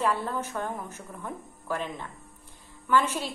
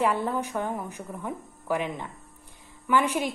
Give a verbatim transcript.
আল্লাহ স্বয়ং অংশগ্রহণ করেন না। মানুষের